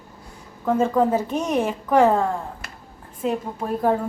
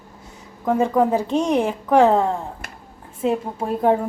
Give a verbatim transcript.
కొందరు కొందరికి ఎక్కువ సేపు పొయ్యి కాడ